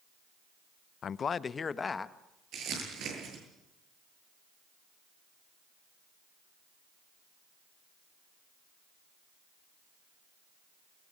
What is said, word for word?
I'm glad to hear that.